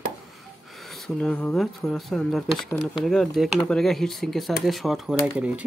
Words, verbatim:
सोलह हो गया, थोड़ा सा अंदर पेस्ट करना पड़ेगा और देखना पड़ेगा हीट सिंक के साथ ये शॉर्ट हो रहा है कि नहीं। ठीक।